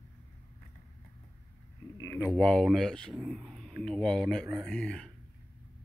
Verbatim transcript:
the walnuts, the walnut right here.